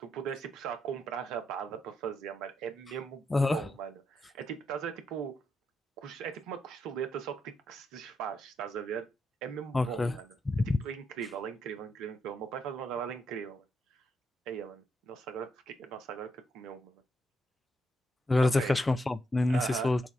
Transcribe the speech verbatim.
tu pudesse, tipo, sei lá, comprar rabada para fazer, mano. É mesmo bom, uhum. mano. É tipo, estás a ver, tipo... É tipo uma costeleta, só que tipo que se desfaz, estás a ver? É mesmo okay. bom, mano. É tipo, é incrível, é incrível, é incrível, incrível. O meu pai faz uma rabada incrível, mano. Aí, mano. Nossa, agora fiquei... Nossa, agora que comeu, mano. Agora até okay. ficaste com fome, nem, nem uh-huh. sei se falou.